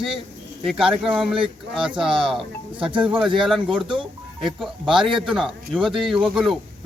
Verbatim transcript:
ఈ కార్యక్రమంలో సక్సెస్ఫుల్ చేయాలని కోరుతూ ఎక్కువ భారీ ఎత్తున యువతి యువకులు